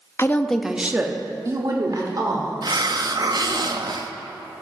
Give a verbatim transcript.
I don't think I should. You wouldn't at all.